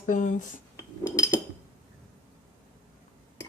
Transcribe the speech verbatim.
spoons.